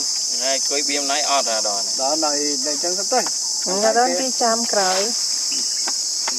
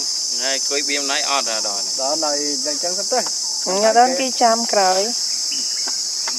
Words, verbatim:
này coi biếm này ọt ra đòn này đó này đang chân sắp tới nhà đơn đi chăm cày